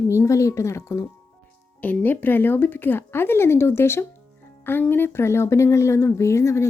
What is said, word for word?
മീൻവലയിട്ട് നടക്കുന്നു. എന്നെ പ്രലോഭിപ്പിക്കുക, അതല്ല നിന്റെ ഉദ്ദേശം? അങ്ങനെ പ്രലോഭനങ്ങളിലൊന്നും വീഴുന്നവനല്ല